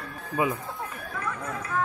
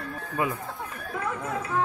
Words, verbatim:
बोलो।